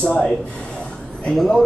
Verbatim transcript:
side, and you'll notice